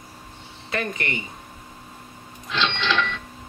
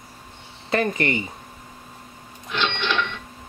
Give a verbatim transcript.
ten K.